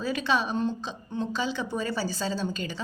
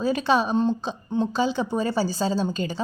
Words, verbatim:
ഒരു മുക്കാൽ കപ്പ് വരെ പഞ്ചസാര നമുക്ക് എടുക്കാം.